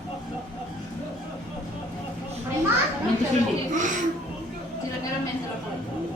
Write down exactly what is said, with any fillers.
మెంతి పిండి జీలకర్ర మెంతుల పొడి